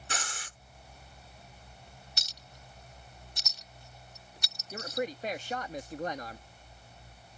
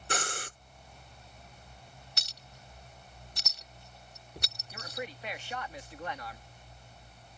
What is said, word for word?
You're a pretty fair shot, Mister Glenarm.